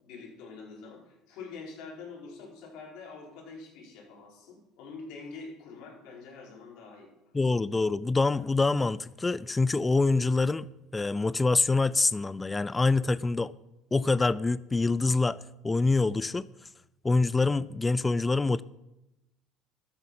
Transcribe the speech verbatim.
birlikte oynadığı zaman. Full gençlerden olursa bu sefer de Avrupa'da hiçbir iş yapamazsın. Onun bir denge kurmak bence her zaman daha iyi. Doğru doğru. Bu daha bu daha mantıklı. Çünkü o oyuncuların e, motivasyonu açısından da yani aynı takımda o kadar büyük bir yıldızla oynuyor oluşu oyuncuların genç oyuncuların